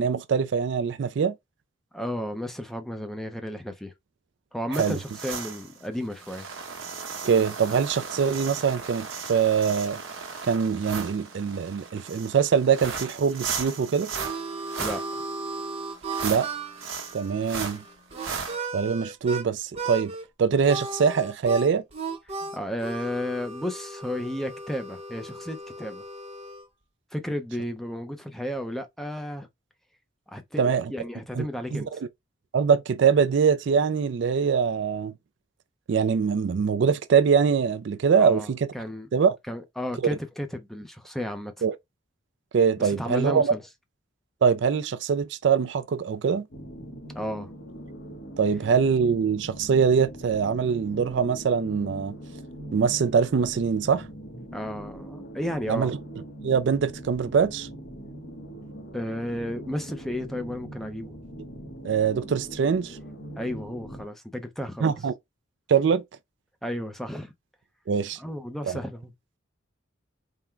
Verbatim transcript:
هي مختلفة يعني عن اللي إحنا فيها؟ آه، مثّل في حقبة زمنية غير اللي إحنا فيها. هو عامةً حلو. شخصية من قديمة شوية. أوكي، طب هل الشخصية دي مثلًا كانت في كان يعني ال ال ال الف المسلسل ده كان فيه حروب بالسيوف وكده؟ لأ. لأ، تمام. غالبًا ما شفتوش بس طيب، أنت قُلت لي هي شخصية ح خيالية؟ آآ بُص، هو هي كتابة، هي شخصية كتابة. فكرة ش بيبقى موجود في الحقيقة أو لأ، هت تمام، أنت يعني أنت هتعتمد عليك أنت. قصدك قصدك كتابة ديّة يعني اللي هي يعني م م موجودة في كتاب يعني قبل كده أو في آه، كاتب كان كاتبها؟ كان آه، أوكي. كاتب كاتب الشخصية عامةً، أوكي، أوكي، بس طيب اتعمل هل لها هو مسلسل. طيب هل الشخصية دي بتشتغل محقق أو كده؟ آه. طيب هل الشخصية ديّة عمل دورها مثلًا ممثل أنت عارف الممثلين صح؟ آه، يعني آه. عمل هي benedict cumberbatch؟ آآ مثّل في إيه طيب وأنا ممكن أجيبه؟ آآ دكتور سترينج؟ أيوه هو خلاص، أنت جبتها خلاص. شيرلوك؟ أيوه صح. آه، ماشي، الموضوع تمام. سهل أهو.